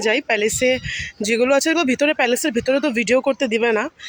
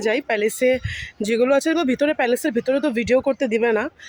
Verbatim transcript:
যাই প্যালেসে যেগুলো আছে এগুলো ভিতরে প্যালেসের ভিতরে তো ভিডিও করতে দিবে না,